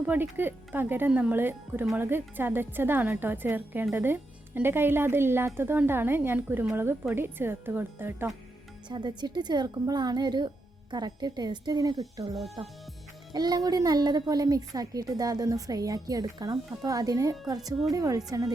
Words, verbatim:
പൊടിക്ക് പകരം നമ്മൾ കുരുമുളക് ചതച്ചതാണ് കേട്ടോ ചേർക്കേണ്ടത്. എൻ്റെ കയ്യിൽ അതില്ലാത്തത് കൊണ്ടാണ് ഞാൻ കുരുമുളക് പൊടി ചേർത്ത് കൊടുത്തത് കേട്ടോ. ചതച്ചിട്ട് ചേർക്കുമ്പോഴാണ് ഒരു കറക്റ്റ് ടേസ്റ്റ് ഇതിന് കിട്ടുള്ളൂ കേട്ടോ. എല്ലാം കൂടി നല്ലതുപോലെ മിക്സ് ആക്കിയിട്ട് ഇത് അതൊന്ന് ഫ്രൈ ആക്കി എടുക്കണം. അപ്പോൾ അതിന് കുറച്ചുകൂടി വെളിച്ചെണ്ണ